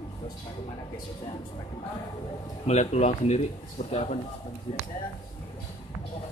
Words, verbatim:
terus bagaimana besok saya harus bagaimana. Melihat peluang sendiri seperti apa nih?